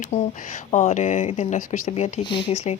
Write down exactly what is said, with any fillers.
हूँ और दिन कुछ तबीयत ठीक नहीं थी, इसलिए